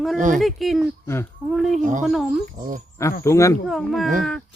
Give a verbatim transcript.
เงินเลยไม่ได้กินเงินเลยหิวขนมอ่ะถุงเงินเพิ่งมา